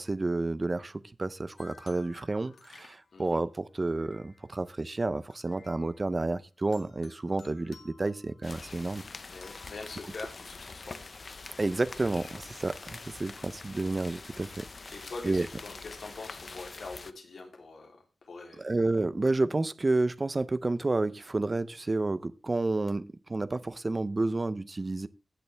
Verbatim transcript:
C'est de de l'air chaud qui passe, je crois, à travers du fréon pour, Mmh. heu, pour te pour te rafraîchir. Bah, forcément, tu as un moteur derrière qui tourne et souvent, tu as vu les les tailles, c'est quand même assez énorme. Et oui, rien ne se perd, tout se transforme. Exactement, c'est ça. Ça, c'est le principe de l'énergie, tout à fait Et toi, qu'est-ce et que tu pen qu'est-ce que tu en penses qu'on pourrait faire au quotidien pour, heu, pour ré Heu, bah, je pense que je pense un peu comme toi, ouais, qu'il faudrait, tu sais, heu, que quand on qu'on n'a pas forcément besoin d'utiliser